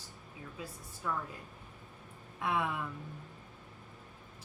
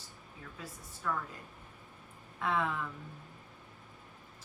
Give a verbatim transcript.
your business started. Um,